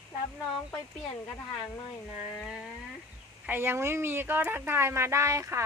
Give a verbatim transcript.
รับน้องไปเปลี่ยนกระถางหน่อยนะใครยังไม่มีก็ทักทายมาได้ค่ะ